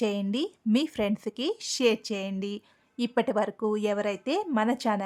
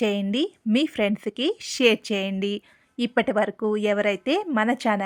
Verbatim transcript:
చేయండి, మీ ఫ్రెండ్స్కి షేర్ చేయండి. ఇప్పటి వరకు ఎవరైతే మన ఛానల్